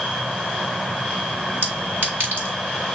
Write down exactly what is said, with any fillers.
(no speech)